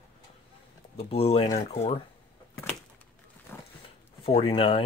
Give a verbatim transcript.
the Blue Lantern Corps, forty-nine.